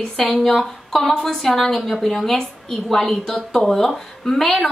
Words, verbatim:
diseño, cómo funcionan, en mi opinión es igualito todo, menos